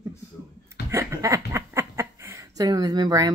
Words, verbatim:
Silly. So anyways, remember I am